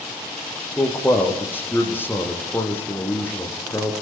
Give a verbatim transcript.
Those clouds obscured the sun and furnished an illusion of crowd